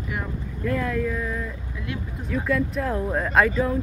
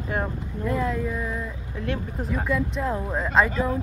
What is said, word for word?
Um, yeah, yeah, uh, because you can tell. Uh, I don't